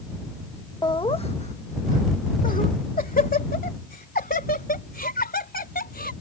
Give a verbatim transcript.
Oh.